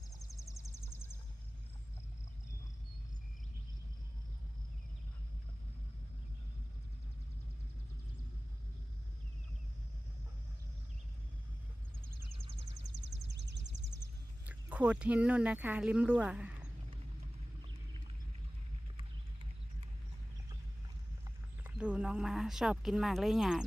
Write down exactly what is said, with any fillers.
โขดหินนู่นนะคะริมรั้วดูน้องมาชอบกินมากเลยหยาด